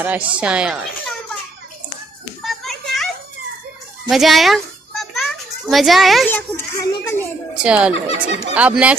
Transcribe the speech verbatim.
शायान। मजा आया? मजा आया? चलो जी, अब नेक्स्ट